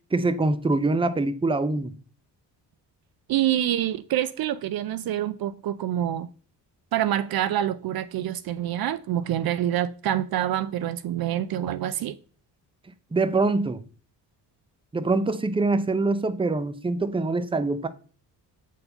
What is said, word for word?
que se construyó en la película uno. ¿Y crees que lo querían hacer un poco como para marcar la locura que ellos tenían? Como que en realidad cantaban, pero en su mente o algo así. De pronto, de pronto sí quieren hacerlo eso, pero siento que no les salió para